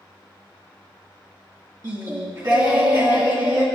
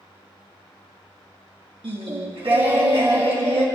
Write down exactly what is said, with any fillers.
I dag er det